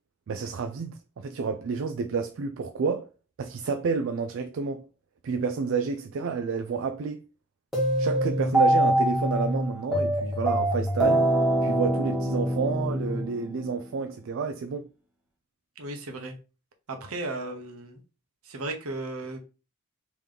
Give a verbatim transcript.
Ben, ce sera vide. En fait, il y aura... les gens se déplacent plus. Pourquoi? Parce qu'ils s'appellent maintenant directement. Puis les personnes âgées, et cetera, elles, elles vont appeler. Chaque personne âgée a un téléphone à la main maintenant, et puis voilà, un FaceTime, puis voilà tous les petits-enfants, le- les, les enfants, et cetera. Et c'est bon. Oui, c'est vrai. Après, euh, c'est vrai que